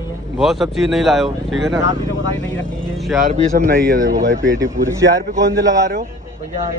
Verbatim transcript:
बहुत सब चीज नहीं लाए हो, ठीक है ना। नहीं रखी है। सीआरपी सब नहीं है, देखो भाई पेटी पूरी। सीआरपी कौन से लगा रहे हो भैया?